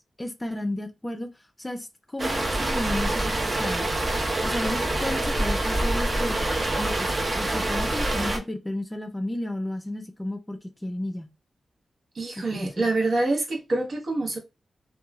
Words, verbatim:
estarán de acuerdo. O sea, es como si tenemos ese o sea, no todo se tiene que hacer es por, no, pues, se supone que le tienen que pedir permiso a la familia o lo hacen así como porque quieren y ya. ¿Tú qué Híjole, piensas? la verdad es que creo que como so-